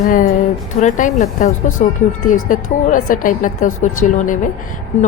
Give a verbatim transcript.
थोड़ा टाइम लगता है उसको, सो के उठती है उसका थोड़ा सा टाइम लगता है उसको चिल होने में।